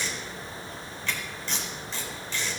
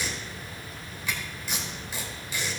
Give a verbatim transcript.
(no speech)